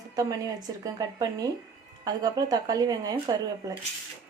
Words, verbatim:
சுத்தம் பண்ணி வச்சுருக்கேன் கட் பண்ணி. அதுக்கப்புறம் தக்காளி வெங்காயம் கருவேப்பிலை.